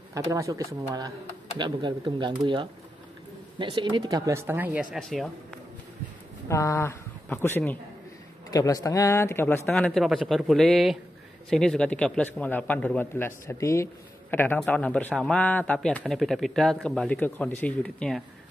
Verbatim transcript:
Baterai masuk ke semua lah, nggak begitu mengganggu ya. Nek ini tiga belas setengah I S S ya. Ah, bagus ini. tiga belas setengah, tiga belas setengah nanti pajak baru boleh. Sini juga tiga belas koma delapan dua ribu empat belas. Jadi kadang-kadang tahun hampir sama, tapi harganya beda-beda kembali ke kondisi unitnya.